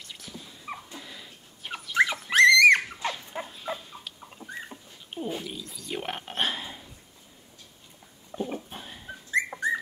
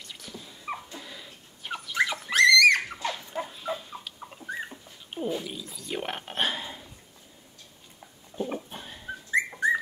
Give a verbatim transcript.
おいいわ。